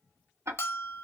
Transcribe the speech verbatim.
(no speech)